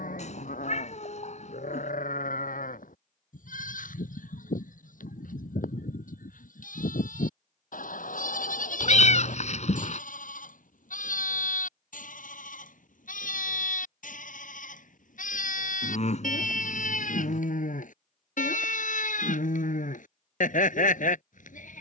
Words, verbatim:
Mm.